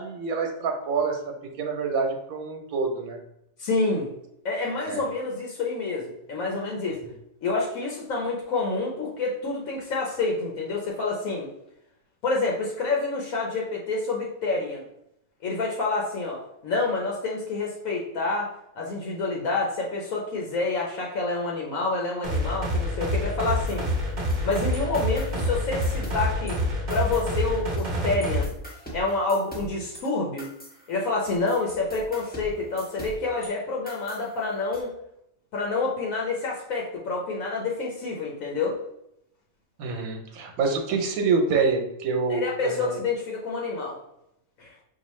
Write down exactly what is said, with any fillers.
e ela extrapola essa pequena verdade para um todo, né? Sim, é, é mais ou É. menos isso aí mesmo. É mais ou menos isso. Eu acho que isso tá muito comum porque tudo tem que ser aceito, entendeu? Você fala assim, por exemplo, escreve no chat G P T sobre Ethereum. Ele vai te falar assim, ó, não, mas nós temos que respeitar as individualidades. Se a pessoa quiser e achar que ela é um animal, ela é um animal, não sei o que, ele vai falar assim. Mas em nenhum momento, se você citar que para você o, o Ethereum é uma, algo, um distúrbio, ele vai falar assim, não, isso é preconceito e tal. Você vê que ela já é programada para não, para não opinar nesse aspecto, para opinar na defensiva, entendeu? Uhum. Mas o que, que seria o Ethereum? Que eu, Ele é a pessoa eu... que se identifica como animal.